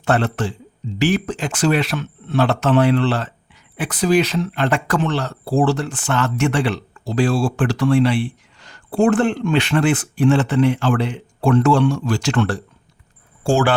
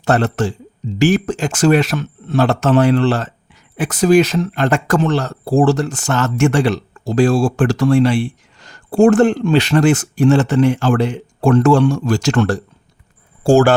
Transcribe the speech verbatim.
സ്ഥലത്ത് deep excavation നടത്തുന്നതിനുള്ള excavation അടക്കമുള്ള കൂടുതൽ സാധ്യതകൾ ഉപയോഗപ്പെടുത്തുന്നതിനായി കൂടുതൽ മെഷീനറീസ് ഇന്നലെ തന്നെ അവിടെ കൊണ്ടുവന്ന് വെച്ചിട്ടുണ്ട്. കൂടാതെ